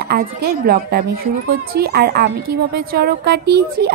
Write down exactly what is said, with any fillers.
আজকের ব্লগটা আমি শুরু করছি আর আমি কিভাবে চড়ক কাটিয়েছি